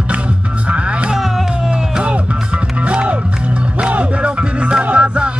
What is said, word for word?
Ribeirão Pires da casa.